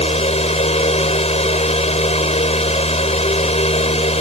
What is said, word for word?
(no speech)